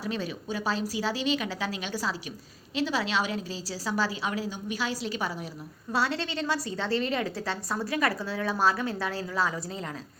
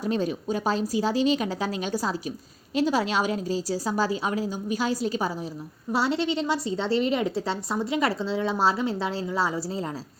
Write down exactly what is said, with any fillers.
മാത്രമേ വരൂ. ഉറപ്പായും സീതാദേവിയെ കണ്ടെത്താൻ നിങ്ങൾക്ക് സാധിക്കും എന്ന് പറഞ്ഞ് അവരെ അനുഗ്രഹിച്ച് സമ്പാതി അവിടെ നിന്നും വിഹായസിലേക്ക് പറന്നുയർന്നു. വാനരവീരന്മാർ സീതാദേവിയുടെ അടുത്തെത്താൻ സമുദ്രം കടക്കുന്നതിനുള്ള മാർഗം എന്താണ് എന്നുള്ള ആലോചനയിലാണ്.